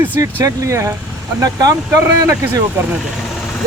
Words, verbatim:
Seat छीन लिए हैं और न काम कर रहे हैं न किसी को करने देते हैं।